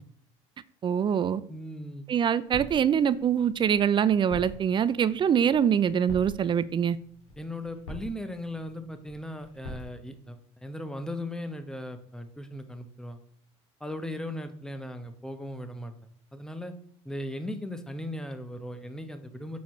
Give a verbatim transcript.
ஓ! ம். நீங்க அதுக்கடுத்து என்னென்ன பூ செடிகள்லாம் நீங்க வளர்த்தீங்க? அதுக்கு எவ்ளோ நேரம் நீங்க தினந்தோறும் செலவிட்டீங்க? என்னோட பள்ளி நேரங்கள்ல வந்து பார்த்தீங்கன்னா, அ இ அ சாயந்தரம் வந்ததுமே என்னோட அ டியூஷனுக்கு அனுப்பிச்சுருவாங்க. அதோட இரவு நேரத்தில என்ன அங்க போகவும் விடமாட்டாங்க. அதனால இந்த என்னைக்கு இந்த சனி, ஞாயிறு வரும், என்னைக்கு அந்த விடுமுறை